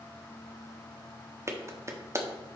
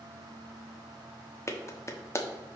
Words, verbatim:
(no speech)